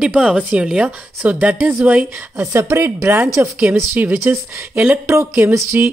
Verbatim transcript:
கண்டிப்பாக அவசியம் இல்லையா? So that is why a separate branch of chemistry which is electrochemistry